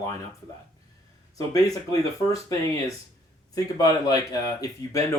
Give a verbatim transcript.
line up for that. So basically the first thing is, think about it like uh, if you bend over